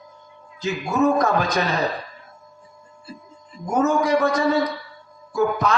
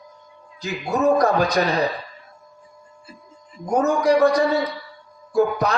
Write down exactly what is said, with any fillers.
कि गुरु का वचन है, गुरु के वचन को